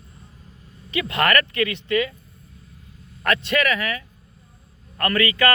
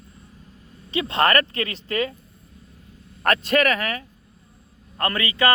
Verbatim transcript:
कि भारत के रिश्ते अच्छे रहें, अमेरिका